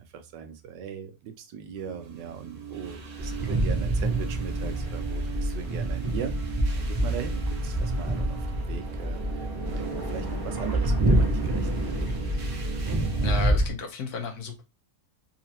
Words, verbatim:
Einfach sagen so: „Ey, liebst du hier und ja, und wo isst du denn gerne ein Sandwich mittags oder wo trinkst du denn gerne ein Bier?“ Dann geht man da hin und guckt sich das mal an und auf dem Weg, äh, entdeckt man vielleicht noch was anderes, mit dem man nicht gerechnet hat. Ja, das klingt auf jeden Fall nach 'nem sup